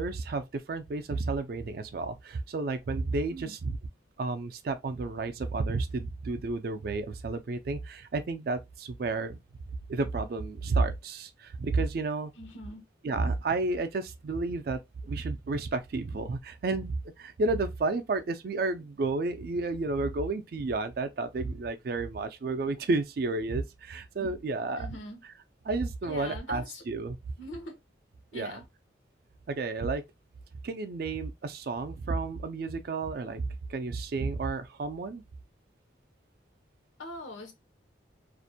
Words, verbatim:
others have different ways of celebrating as well. So like when they just um step on the rights of others to, to do their way of celebrating, I think that's where the problem starts. Because you know, Mm-hmm. yeah, I I just believe that we should respect people. And you know, the funny part is we are going, you you know, we're going beyond that topic like very much. We're going too serious. So yeah, Mm-hmm. I just want to Yeah, ask that's you. Yeah. yeah. Okay, like, can you name a song from a musical, or like, can you sing or hum one? Oh,